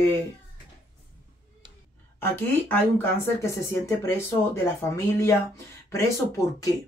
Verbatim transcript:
Eh, aquí hay un cáncer que se siente preso de la familia. ¿Preso por qué?